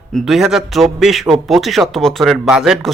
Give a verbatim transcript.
দুই হাজার চব্বিশ ও পঁচিশ অর্থবছরের বাজেট